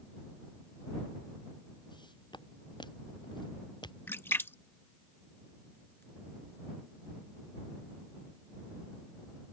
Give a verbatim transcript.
(no speech)